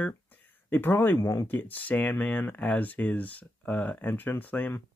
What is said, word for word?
They probably won't get Sandman as his uh, entrance theme.